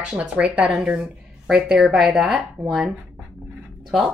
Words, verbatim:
Let's write that under, right there by that, one, twelve.